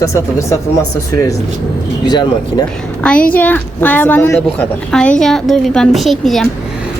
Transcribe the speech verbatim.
Satılır, satılmazsa süreriz. Güzel makine. Ayrıca bu arabanın da bu kadar. Ayrıca dur bir ben bir şey ekleyeceğim.